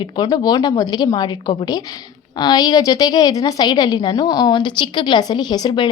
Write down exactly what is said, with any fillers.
ಇಟ್ಕೊಂಡು ಬೋಂಡ ಮೊದಲಿಗೆ ಮಾಡಿಟ್ಕೊಬಿಡಿ. ಈಗ ಜೊತೆಗೆ ಇದನ್ನು ಸೈಡಲ್ಲಿ ನಾನು ಒಂದು ಚಿಕ್ಕ ಗ್ಲಾಸಲ್ಲಿ ಹೆಸರುಬೇಳೆ